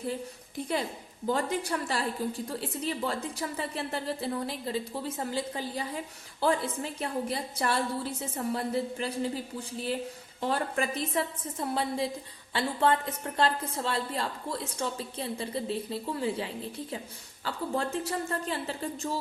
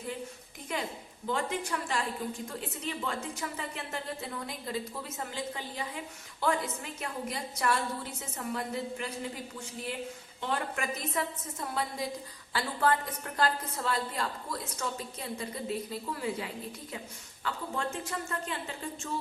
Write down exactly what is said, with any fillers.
थे, ठीक है, बौद्धिक क्षमता है क्योंकि, तो इसलिए बौद्धिक क्षमता के अंतर्गत इन्होंने गणित को भी सम्मिलित कर लिया है। और इसमें क्या हो गया, चाल दूरी से संबंधित प्रश्न भी पूछ लिए और प्रतिशत से संबंधित, अनुपात, इस प्रकार के सवाल भी आपको इस टॉपिक के अंतर्गत देखने को मिल जाएंगे। ठीक है, आपको बौद्धिक क्षमता के अंतर्गत जो